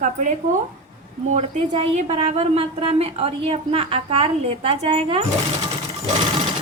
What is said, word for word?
कपड़े को मोड़ते जाइए बराबर मात्रा में और ये अपना आकार लेता जाएगा।